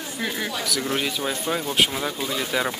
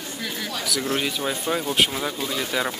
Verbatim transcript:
загрузить Wi-Fi. В общем, вот так выглядит аэропорт.